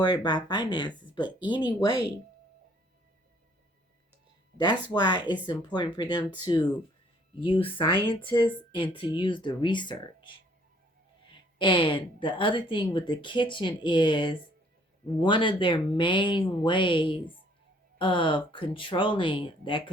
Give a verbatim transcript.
worried about finances. But anyway, that's why it's important for them to use scientists and to use the research. And the other thing with the kitchen is one of their main ways of controlling that